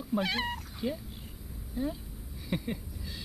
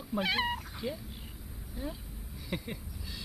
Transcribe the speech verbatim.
Mag- yeah. Yeah.